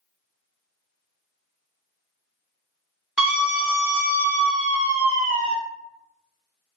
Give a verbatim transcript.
(no speech)